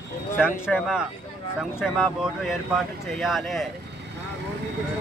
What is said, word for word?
సంక్షేమ సంక్షేమ బోర్డు ఏర్పాటు చేయాలి.